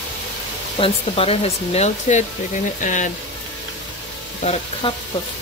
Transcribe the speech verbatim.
Once the butter has melted, we're going to add about a cup of